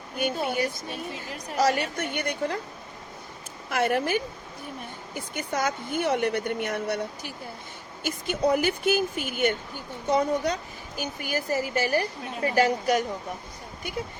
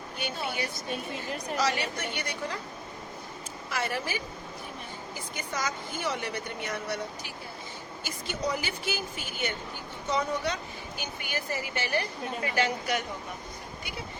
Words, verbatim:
ये inferior side olive तो ये देखो ना आयरामिड, इसके साथ ये ऑलिव है दरमियान वाला, ठीक है। इसके ऑलिव के इंफीरियर कौन होगा? इंफीरियर सेरिबेलर पेडंकल होगा, ठीक है।